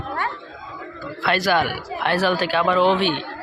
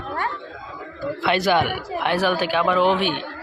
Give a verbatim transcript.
ফাইজাল, ফাইজাল থেকে আবার অভি।